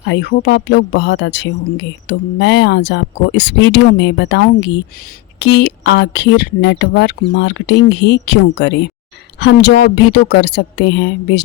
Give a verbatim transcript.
I hope आप लोग बहुत अच्छे होंगे। तो मैं आज आपको इस वीडियो में बताऊंगी कि आखिर नेटवर्क मार्केटिंग ही क्यों करें। हम जॉब भी तो कर सकते हैं,